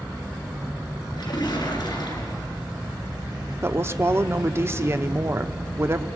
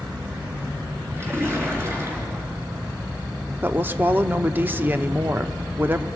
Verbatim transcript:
But we'll swallow no Medici anymore. Whatever,